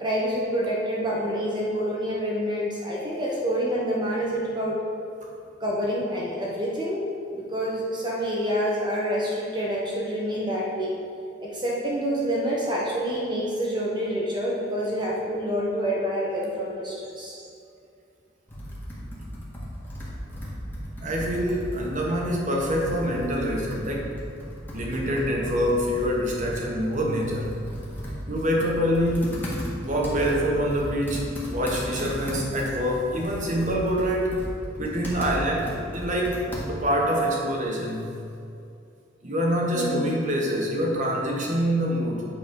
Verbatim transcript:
tribes with protected boundaries and colonial remnants. I think exploring Andaman isn't about covering any, everything because some areas are restricted and should remain that way. Accepting those limits actually makes the journey richer because you have to learn to admire them from distance. I feel Andaman is perfect for mental reset, like limited network, fewer distraction, more nature. You wake up early, walk barefoot on the beach, watch fishermen at work, even simple boat ride between the island is like a part of exploration. You are not just moving places, you are transitioning the mood.